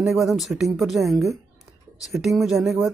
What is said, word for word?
जाने के बाद हम सेटिंग पर जाएंगे। सेटिंग में जाने के बाद